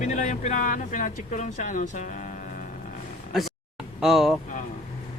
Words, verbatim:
Nila yung pina ano, pina-check ko lang sa ano sa Oo. Oh.